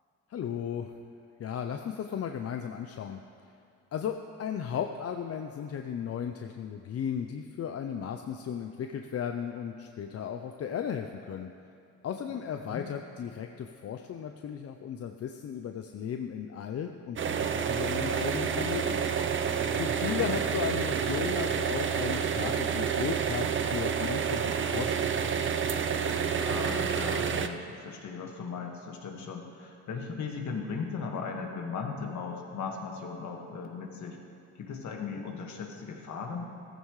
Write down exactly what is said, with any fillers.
Hallo. Ja, lass uns das doch mal gemeinsam anschauen. Also ein Hauptargument sind ja die neuen Technologien, die für eine Mars-Mission entwickelt werden und später auch auf der Erde helfen können. Außerdem erweitert direkte Forschung natürlich auch unser Wissen über das Leben in All und stellt neue Dimensionen offen. Für viele hat so eine Vision also auch eine klare Symbolkraft für menschliche Fortschritt. Ah, ja, ich verstehe, was du meinst, das stimmt schon. Welche Risiken bringt denn aber eine bemannte Maus Mars-Mission auch äh, mit sich? Gibt es da irgendwie unterschätzte Gefahren?